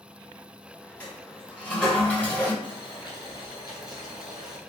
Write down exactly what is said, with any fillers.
(no speech)